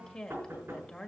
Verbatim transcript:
kid, the dark